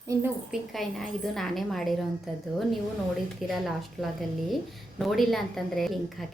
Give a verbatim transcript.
ಇನ್ನು ಉಪ್ಪಿನಕಾಯಿನ ಇದು ನಾನೇ ಮಾಡಿರೋ ಅಂಥದ್ದು, ನೀವು ನೋಡಿರ್ತೀರ ಲಾಸ್ಟ್ ವ್ಲಾಗಲ್ಲಿ. ನೋಡಿಲ್ಲ ಅಂತಂದರೆ ಲಿಂಕ್ ಹಾಕಿ